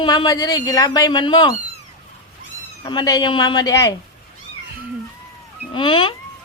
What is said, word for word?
Mama diri gilabay man mo. Tama day yung mama di ay. Hmm?